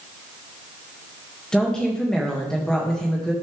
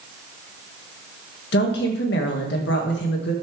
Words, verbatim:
John came from Maryland and brought with him a good